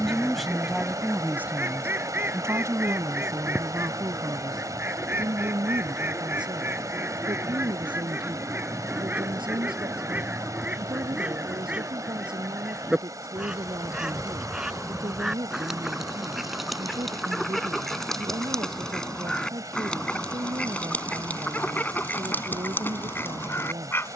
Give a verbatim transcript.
Unusually by the building's times, and tried to realize the life of our forefathers, whom they knew that I can see, but only the same people, lived in the same spots of life, but every day there was different points in manners, habits, ways of life and thought, because they lived in another time, and so the individual, the owner of the photograph, had children who knew as I found their way to the creation of the stars of the earth.